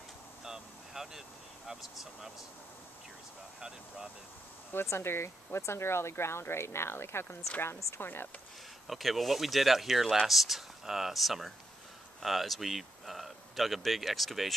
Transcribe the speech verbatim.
Um, how did I was something I was curious about? How did Robin? Uh, what's under What's under all the ground right now? Like, how come this ground is torn up? Okay, well, what we did out here last uh, summer uh, is we uh, dug a big excavation.